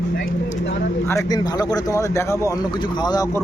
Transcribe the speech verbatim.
আরেকদিন ভালো করে তোমাদের দেখাবো, অন্য কিছু খাওয়া দাওয়া করবো।